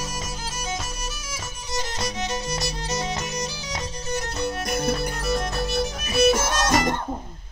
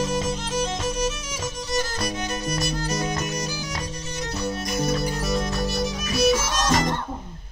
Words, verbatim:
(no speech)